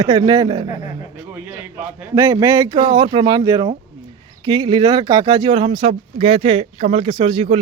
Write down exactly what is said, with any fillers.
नहीं नहीं नहीं देखो भैया एक बात है, नहीं मैं एक और प्रमाण दे रहा हूँ कि लीडर काका जी और हम सब गए थे कमल किशोर जी को